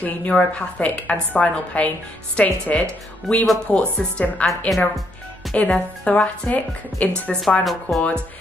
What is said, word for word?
neuropathic and spinal pain, stated, "We report system and inner, inner thoracic into the spinal cord